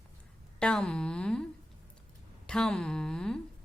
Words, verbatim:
टम ठम